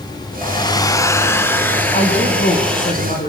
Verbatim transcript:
I don't know, said Mother